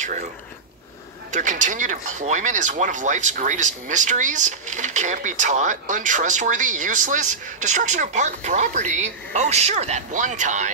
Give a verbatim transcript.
true. Their continued employment is one of life's greatest mysteries? Can't be taught, untrustworthy, useless, destruction of park property. Oh, sure, that one time.